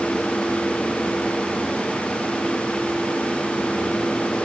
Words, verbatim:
(no speech)